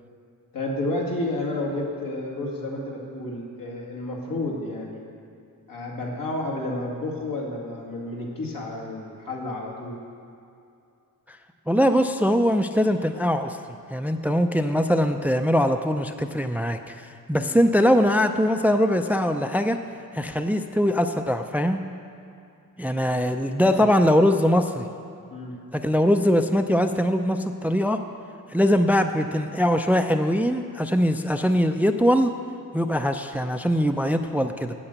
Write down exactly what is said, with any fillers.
طيب دلوقتي انا لو جبت رز زي ما انت بتقول، آه، المفروض يعني آه، بنقعه قبل ما اطبخه، ولا ب- من من الكيس على الحلة على طول؟ والله بص، هو مش لازم تنقعه اصلا، يعني انت ممكن مثلا تعمله على طول، مش هتفرق معاك. بس انت لو نقعته مثلا ربع ساعة ولا حاجة، هيخليه يستوي اسرع، فاهم؟ يعني ده طبعا لو رز مصري. مم. لكن لو رز بسمتي وعايز تعمله بنفس الطريقة، لازم بقى بتنقعه شوية حلوين عشان يز... عشان ي- يطول ويبقى هش، يعني عشان يبقى يطول كده.